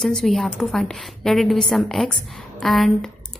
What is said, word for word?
we have to find, let it be some x, and